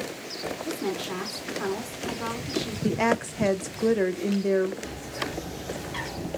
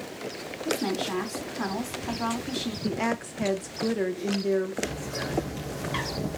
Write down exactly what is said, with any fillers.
The axe heads glittered in their